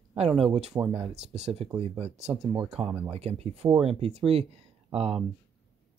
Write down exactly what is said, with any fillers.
I don't know which format it's specifically, but something more common like M P four, M P three. Um,